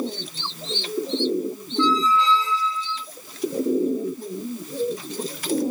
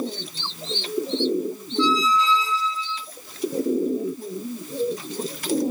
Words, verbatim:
(no speech)